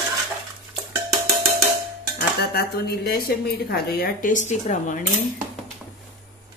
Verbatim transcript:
आता तातूंत इल्लेशें मीठ घालुया टेस्टी प्रमाणे.